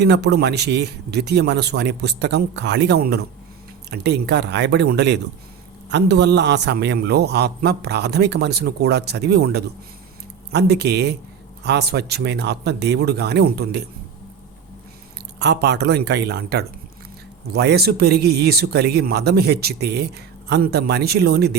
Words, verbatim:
పుట్టినప్పుడు మనిషి ద్వితీయ మనసు అనే పుస్తకం ఖాళీగా ఉండును, అంటే ఇంకా రాయబడి ఉండలేదు. అందువల్ల ఆ సమయంలో ఆత్మ ప్రాథమిక మనసును కూడా చదివి ఉండదు. అందుకే ఆ స్వచ్ఛమైన ఆత్మ దేవుడుగానే ఉంటుంది. ఆ పాటలో ఇంకా ఇలా అంటాడు, వయసు పెరిగి ఈసు కలిగి మదము హెచ్చితే అంత మనిషిలోని